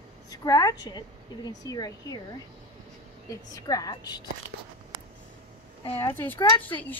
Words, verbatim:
scratch it. If you can see right here, it's scratched. And after you scratched it, you